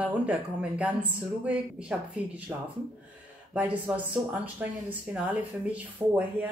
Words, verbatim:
runterkommen, ganz ruhig. Ich habe viel geschlafen, weil das war so anstrengend, das Finale für mich vorher.